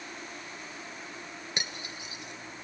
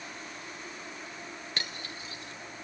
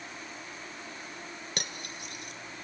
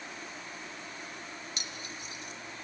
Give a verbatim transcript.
(no speech)